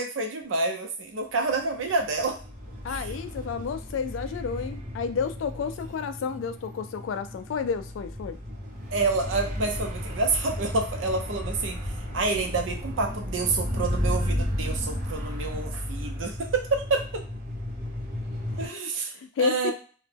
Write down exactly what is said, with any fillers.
Foi demais, assim, no carro da família dela. Aí você fala, moço, você exagerou, hein? Aí Deus tocou seu coração, Deus tocou seu coração. Foi Deus, foi, foi. Ela, mas foi muito engraçado, ela, ela falando assim, aí ele ainda veio com um papo, Deus soprou no meu ouvido, Deus soprou no meu ouvido.